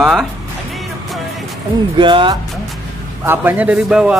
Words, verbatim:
Ah? Enggak. Apanya dari bawah?